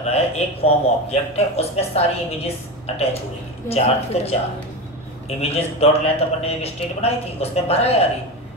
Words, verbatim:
एक form object है, उसमें सारी इमेजेस अटैच हो रही है, चार तो चार इमेजेस डॉट लेंथ अपन ने एक स्टेट बनाई थी, उसमें भरा आ रही